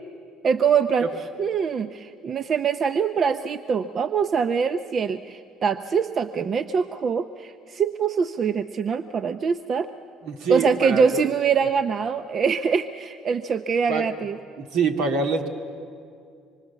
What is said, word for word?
Es como en plan, Yo- "Mm, me- se me salió un bracito. Vamos a ver si el taxista que me chocó sí puso su direccional para yo estar. O Sí, sea que yo para, sí me hubiera ganado eh, el choque de a pa- gratis. sí, pagarle.